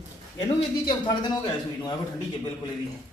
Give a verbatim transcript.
ਇਹਨੂੰ ਵੀ ਅੱਧੀ ਚੌਥਾ ਕੁ ਦਿਨ ਹੋ ਗਿਆ ਸੂਈ ਨੂੰ। ਆ ਕੋ ਠੰਡੀ ਜੇ ਬਿਲਕੁਲ ਇਹ ਵੀ